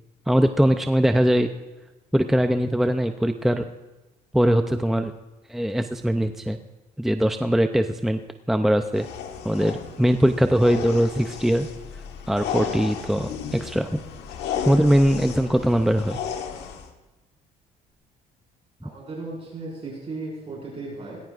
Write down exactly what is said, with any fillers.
আমাদের তো অনেক সময় দেখা যায় পরীক্ষার আগে নিতে পারে নাই, পরীক্ষার পরে হচ্ছে তোমার অ্যাসেসমেন্ট নিচ্ছে, যে দশ নম্বরের একটা অ্যাসেসমেন্ট নাম্বার আছে। আমাদের মেইন পরীক্ষা তো হয় ধরো সিক্সটি ইয়ার, আর ফোরটি তো এক্সট্রা। তোমাদের মেইন এক্সাম কত নাম্বারের হয়? আমাদের হচ্ছে সিক্সটি ফোরটিতেই হয়।